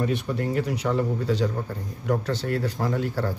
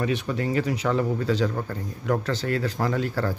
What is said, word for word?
मरीज़ को देंगे तो इंशाल्लाह वो भी तजर्बा करेंगे। डॉक्टर सैयद इरफान अली, कराची।